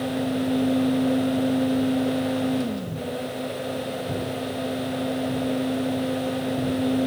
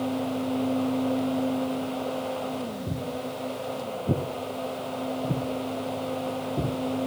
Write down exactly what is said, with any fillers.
(no speech)